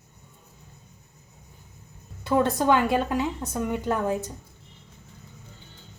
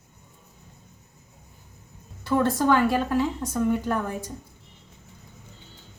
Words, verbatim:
थोडंसं वांग्याला का नाही असं मीठ लावायचं.